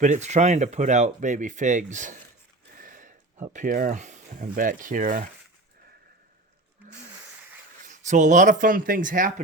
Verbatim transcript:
but it's trying to put out baby figs up here and back here. So a lot of fun things happen.